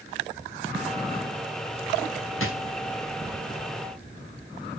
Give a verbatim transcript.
(no speech)